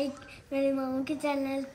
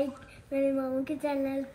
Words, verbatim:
मेरे मामा के चैनल